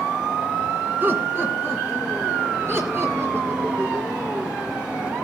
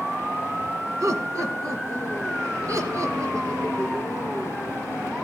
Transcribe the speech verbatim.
(no speech)